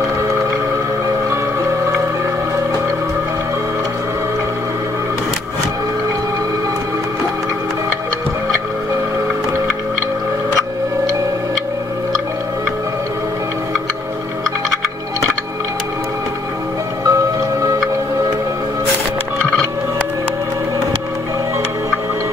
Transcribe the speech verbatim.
(no speech)